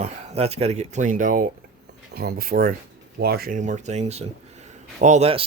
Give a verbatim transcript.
that's got to get cleaned out um, before I wash any more things and all that stuff.